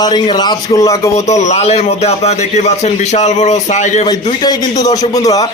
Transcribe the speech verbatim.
রাজগোল্লা কবুতর লালের মধ্যে আপনারা দেখতে পাচ্ছেন বিশাল বড় সাইজের ভাই দুইটাই কিন্তু দর্শক বন্ধুরা